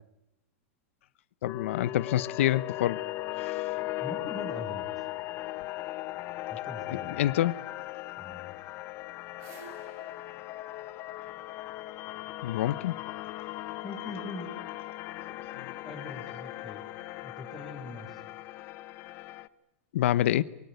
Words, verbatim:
طب ما انت مش ناس كتير انت فرد. ممكن نلعب ممكن انت ممكن ممكن يكون انت بتعمل الناس بعمل ايه